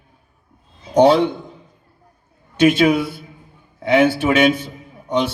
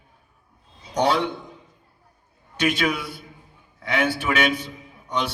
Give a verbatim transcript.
all teachers and students also.